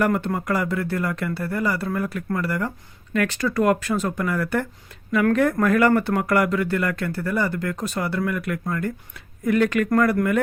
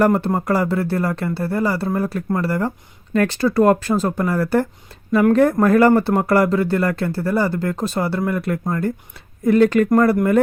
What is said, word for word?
ಮತ್ತು ಮಕ್ಕಳ ಅಭಿವೃದ್ಧಿ ಇಲಾಖೆ ಅಂತ ಇದೆಯಲ್ಲ ಅದ್ರ ಮೇಲೆ ಕ್ಲಿಕ್ ಮಾಡಿದಾಗ ನೆಕ್ಸ್ಟ್ ಟು ಆಪ್ಷನ್ಸ್ ಓಪನ್ ಆಗುತ್ತೆ. ನಮಗೆ ಮಹಿಳಾ ಮತ್ತು ಮಕ್ಕಳ ಅಭಿವೃದ್ಧಿ ಇಲಾಖೆ ಅಂತಿದೆಯಲ್ಲ ಅದು ಬೇಕು. ಸೊ ಅದ್ರ ಮೇಲೆ ಕ್ಲಿಕ್ ಮಾಡಿ. ಇಲ್ಲಿ ಕ್ಲಿಕ್ ಮಾಡಿದ್ಮೇಲೆ